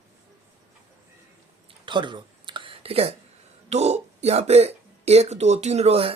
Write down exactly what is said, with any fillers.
Third row, ठीक है। तो यहाँ पे एक दो तीन रो है,